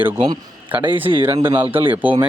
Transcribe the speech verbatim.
இருக்கும். கடைசி இரண்டு நாட்கள் எப்போவுமே